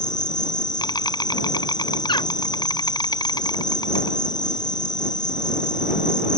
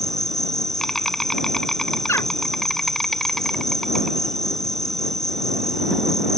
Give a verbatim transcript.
(no speech)